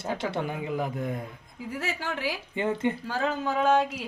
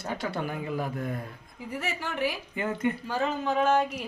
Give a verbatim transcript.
ಟಾಟಾ ಅನ್ನಂಗಿಲ್ಲ ಅದು ಇದಿದೈತೆ ನೋಡ್ರಿ ಏನೈತಿ ಮರಳ ಮರಳಾಗಿ